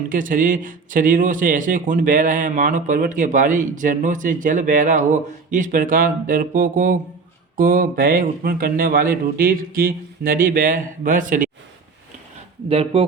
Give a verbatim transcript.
इनके शरीर शरीरों से ऐसे खून बह रहे हैं मानो पर्वत के भारी झरनों से जल बह रहा हो। इस प्रकार डरपोकों को भय उत्पन्न करने वाले रुधिर की नदी बह बह चली। डरपोक